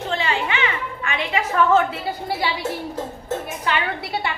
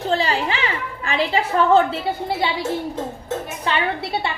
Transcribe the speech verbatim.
চলে আয়, হ্যাঁ? আর এটা শহর, দেখে শুনে যাবি কিন্তু, কারোর দিকে